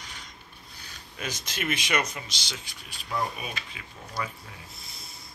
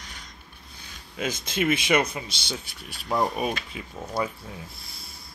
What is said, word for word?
It's a T V show from the sixties about old people like me.